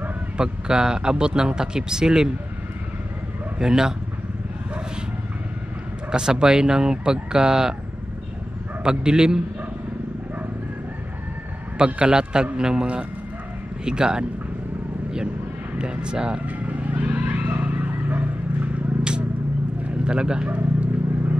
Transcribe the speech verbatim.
pagka abot ng takip silim, yun na, kasabay ng pagka pagdilim, pagkalatag ng mga higaan. Yun, dahil sa yun talaga.